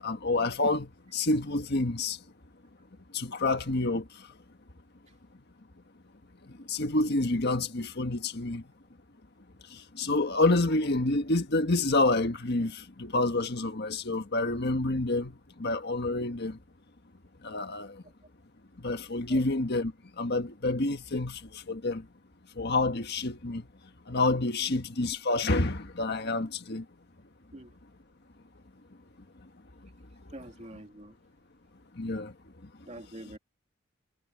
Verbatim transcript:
and all. I found simple things to crack me up. Simple things began to be funny to me. So honestly speaking, thi- this th- this is how I grieve the past versions of myself, by remembering them, by honoring them, uh, by forgiving them, and by, by being thankful for them, for how they've shaped me and how they've shaped this fashion that I am today. Hmm. That's nice, bro. Yeah. That's very, very